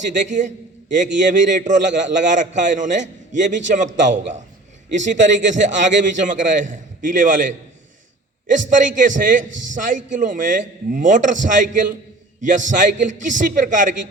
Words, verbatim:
देखिए एक ये भी रेट्रो लगा, लगा रखा है इन्होंने, ये भी चमकता होगा। इसी तरीके से आगे भी चमक रहे हैं पीले वाले। इस तरीके से साइकिलों में मोटरसाइकिल या साइकिल किसी प्रकार की